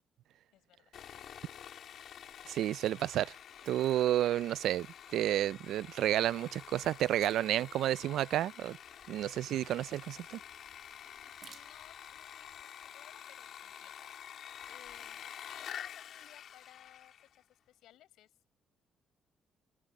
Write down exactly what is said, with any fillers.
Sí, suele pasar. Tú, no sé, te, te regalan muchas cosas, te regalonean, como decimos acá. o- No sé si conoces el concepto. No tanto, pero sí entiendo. Eh, ¿y tienes alguna familia para fechas especiales? Es